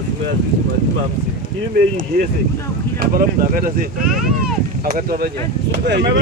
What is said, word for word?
Ini meji yese. Apalagi nak ada sih. Akan teranya.